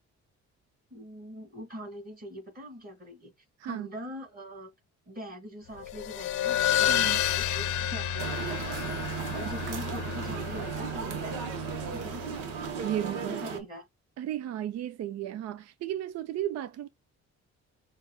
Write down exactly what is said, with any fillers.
उम, उठा लेनी चाहिए। पता है हम क्या करेंगे? हम हाँ। ना अ, बैग जो साथ लेके जाएँगे ना उसमें ना हुँ। एक थैले में मतलब अ, जो कहीं छोटी सी झोली होगी ना खाली बैग की, ठीक है ना? तो ये वो भी ज़्यादा बढ़िया सही है। रहेगा। अरे हाँ, ये सही है, हाँ। लेकिन मैं सोच रही थी बाथरूम